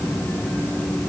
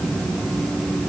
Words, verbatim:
(no speech)